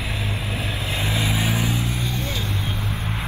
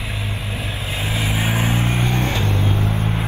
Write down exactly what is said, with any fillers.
(no speech)